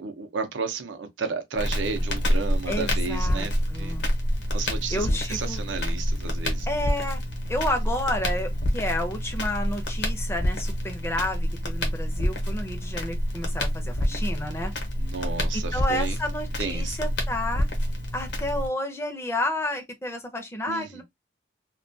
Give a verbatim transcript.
o, a próxima tra- tragédia ou drama Exato. da vez, né? Porque as notícias eu são muito sensacionalistas às vezes. É, eu agora, que é a última notícia, né, super grave que teve no Brasil, foi no Rio de Janeiro que começaram a fazer a faxina, né? Nossa, então essa notícia tenso. tá até hoje ali. Ai, que teve essa faxina. Ai, que...